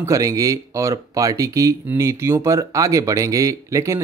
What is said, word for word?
करेंगे और पार्टी की नीतियों पर आगे बढ़ेंगे। लेकिन